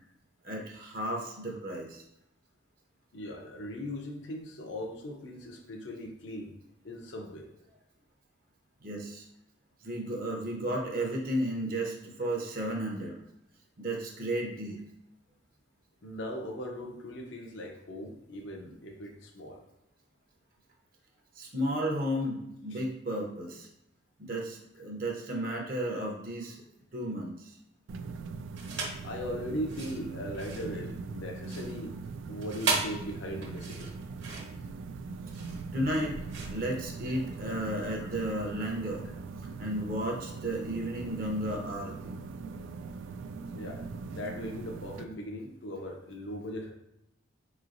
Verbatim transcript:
at half the price. Yeah, reusing things also feels spiritually clean in some way. Yes, we, go, uh, we got everything in just for seven hundred. That's great deal. Now our room truly feels like home, even if it's small. Small home, big purpose. That's that's the matter of these two months. I already feel uh, lighter, necessary worries leave behind basically. Tonight, let's eat uh, at the Langar and watch the evening Ganga Aarti. Yeah, that will be the perfect beginning to our low budget